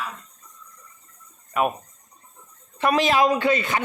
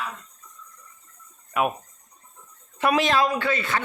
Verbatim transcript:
เอาถ้าไม่เอามันเคยคัน